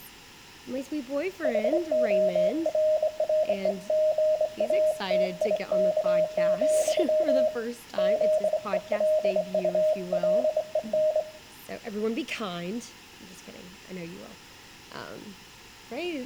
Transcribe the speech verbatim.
my sweet boyfriend, Raymond, and he's excited to get on the podcast for the first time. It's his podcast debut, if you will. So everyone be kind. I'm just kidding. I know you will. Um, right?